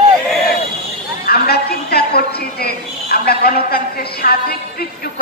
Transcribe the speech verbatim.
আমরা চিন্তা করছি যে আমরা গণতন্ত্রের স্বাদ একটু একটু